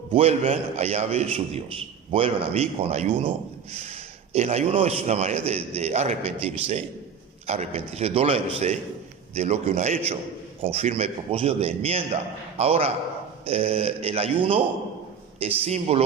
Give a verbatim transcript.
vuelven a Yahvé su Dios, vuelven a mí con ayuno. El ayuno es una manera de, de arrepentirse, arrepentirse, dolerse de lo que uno ha hecho, con firme propósito de enmienda. Ahora, eh, el ayuno es símbolo